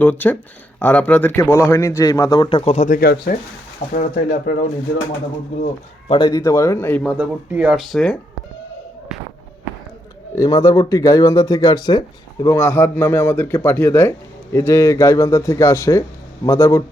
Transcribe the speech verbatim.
হচ্ছে। আর আপনাদেরকে বলা হয়নি যে এই মাদারবোর্ডটা কোথা থেকে আসছে, আপনারা চাইলে আপনারাও নিজেরাও মাদারবোর্ডগুলো পাঠিয়ে দিতে পারবেন। এই মাদারবোর্ডটি আসছে এই মাদারবোর্ডটি গাইবান্ধা থেকে আসছে এবং আহাদ নামে আমাদেরকে পাঠিয়ে দেয়। এই যে গাইবান্ধা থেকে আসে মাদারবোর্ড